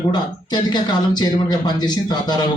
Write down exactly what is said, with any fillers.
కూడా అత్యధిక కాలం చైర్మన్గా పనిచేసింది తాతారావు